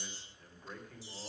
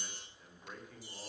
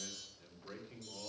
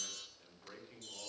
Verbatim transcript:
and breaking all